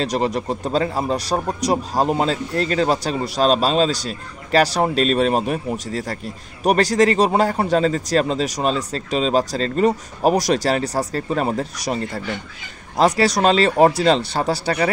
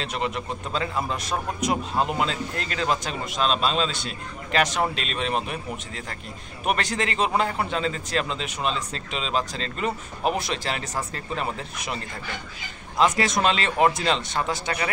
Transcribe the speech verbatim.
যোগাযোগ করতে পারেন। আমরা সর্বোচ্চ ভালো মানের এই গ্রেডের বাচ্চাগুলো সারা বাংলাদেশে ক্যাশ অন ডেলিভারির মাধ্যমে পৌঁছে দিয়ে থাকি। তো বেশি দেরি করবো না, এখন জানিয়ে দিচ্ছি আপনাদের সোনালী সেক্টরের বাচ্চা রেটগুলো। অবশ্যই চ্যানেলটি সাবস্ক্রাইব করে আমাদের সঙ্গে থাকবেন। আজকে সোনালী অরিজিনাল সাতাশ টাকা রেট।